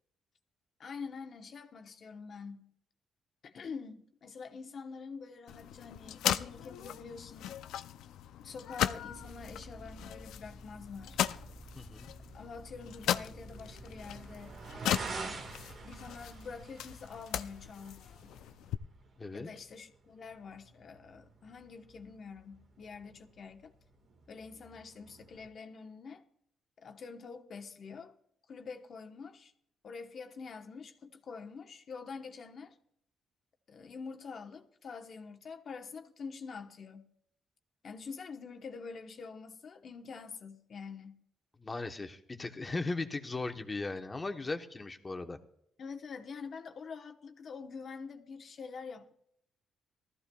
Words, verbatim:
Aynen aynen şey yapmak istiyorum ben. Mesela insanların böyle rahatça hani gecelik yapabiliyorsun. Sokağa insanlar eşyalarını öyle bırakmazlar. Hı hı. Ama atıyorum Dubai'de ya da başka bir yerde insanlar bırakıyor, kimse almıyor çoğu. Ya da Evet. işte şubeler var. Ee, hangi ülke bilmiyorum. Bir yerde çok yaygın. Böyle insanlar işte müstakil evlerin önüne atıyorum tavuk besliyor. Kulübe koymuş. Oraya fiyatını yazmış. Kutu koymuş. Yoldan geçenler e, yumurta alıp taze yumurta parasını kutunun içine atıyor. Yani düşünsene bizim ülkede böyle bir şey olması imkansız yani. Maalesef bir tık bir tık zor gibi yani. Ama güzel fikirmiş bu arada. Evet evet, yani ben de o rahatlıkta o güvende bir şeyler yap